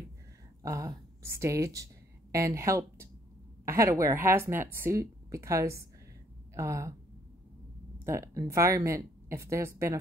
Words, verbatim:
uh, stage and helped. I had to wear a hazmat suit because uh, the environment, if there's been a